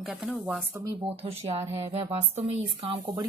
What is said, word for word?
कहते हैं ना वास्तव में बहुत होशियार है, वह वास्तव में इस काम को बड़ी